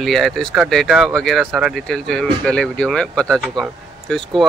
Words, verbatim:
लिया है, तो इसका डेटा वगैरह सारा डिटेल जो है मैं पहले वीडियो में बता चुका हूँ। तो इसको